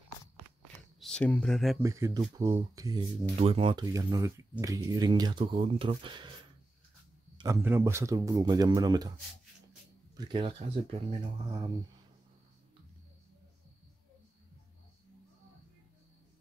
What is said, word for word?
Sembrerebbe che dopo che due moto gli hanno ringhiato contro abbiano abbassato il volume di almeno metà, perché la casa è più o meno a